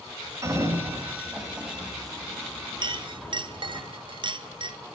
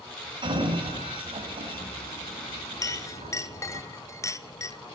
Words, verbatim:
(no speech)